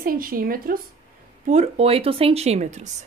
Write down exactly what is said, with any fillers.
centímetros por oito centímetros.